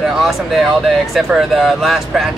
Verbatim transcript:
An awesome day all day, except for the last practice.